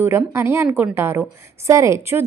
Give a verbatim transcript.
దూరం అని అనుకుంటారు. సరే చూద్దాం.